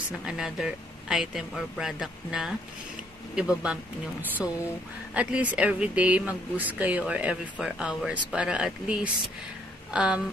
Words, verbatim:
ng another item or product na ibabump nyo. So, at least every day mag-boost kayo or every four hours para at least um,